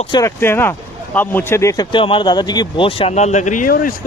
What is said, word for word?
से रखते हैं ना। आप मुझे देख सकते हो, हमारे दादाजी की बहुत शानदार लग रही है और इस